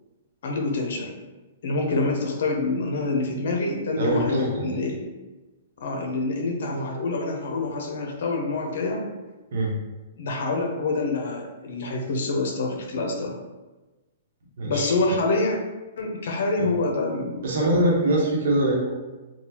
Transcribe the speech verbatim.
عنده potential إن ممكن لمّا أنت تختار أنا اللي في دماغي تاني آه، واحد إن أوكي. ال آه، إن إن أنت هتقول أو أنا اللي هاقوله خلاص أنا هاختار المرّة الجاية إمم. ده هاقول لك هو ده ال اللي هيكون الsuper star في الclass ده. بس ماشي. هو حاليًا كحالي هو ده ال بس أعتقد إن الclass فيه كذا